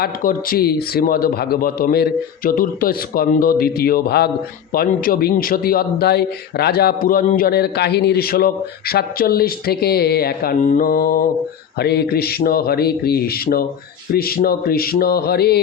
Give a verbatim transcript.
পাঠ করছি শ্রীমদ্ ভাগবতমের চতুর্থ স্কন্ধ দ্বিতীয় ভাগ পঞ্চবিংশতি অধ্যায় রাজা পুরঞ্জনের কাহিনীর শ্লোক সাতচল্লিশ থেকে একান্ন। হরে কৃষ্ণ হরে কৃষ্ণ কৃষ্ণ কৃষ্ণ হরে